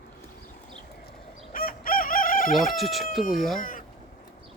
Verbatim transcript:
Kulakçı çıktı bu ya.